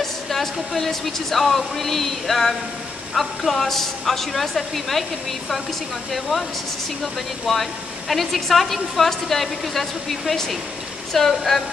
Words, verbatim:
The Asclepilis, which is our really um, up-class our Shiraz that we make, and we're focusing on terroir. This is a single vineyard wine, and it's exciting for us today because that's what we're pressing. So um,